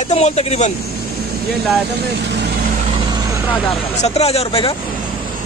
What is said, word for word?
तो मोल तकरीबन ये लाया था मैं सत्रह हजार का सत्रह हजार रुपए का।